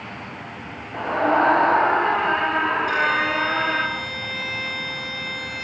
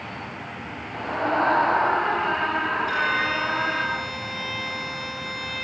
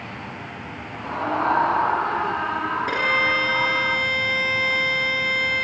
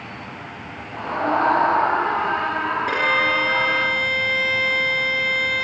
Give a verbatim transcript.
(no speech)